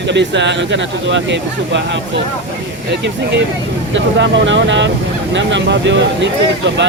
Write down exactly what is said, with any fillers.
kabisa anaonekana tuzo wake msupa hapo. E, kimsingi natazama unaona namna ambavyo Nixon